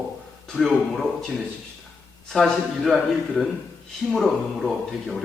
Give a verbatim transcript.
두려움으로 지내십시다. 사실 이러한 일들은 힘으로 능으로 되기 어렵습니다.